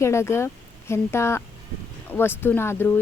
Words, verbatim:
ಕೆಳಗೆ ಎಂಥ ವಸ್ತುನಾದರೂ